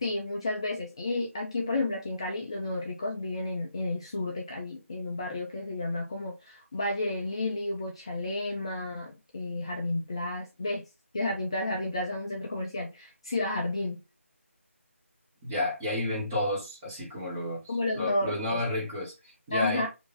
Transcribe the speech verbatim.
Sí, muchas veces. Y aquí, por ejemplo, aquí en Cali, los nuevos ricos viven en, en el sur de Cali, en un barrio que se llama como Valle de Lili, Bochalema, eh, Jardín Plaza. ¿Ves? Que Jardín Plaza, Jardín Plaza es un centro comercial. Ciudad Jardín, Ya, y ahí viven todos así como los, como los lo- nuevos los nuevos ricos. ricos. Ya, y, Ajá.